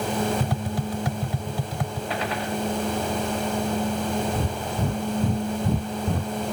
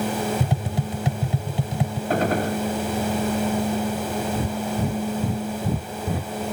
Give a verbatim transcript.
(no speech)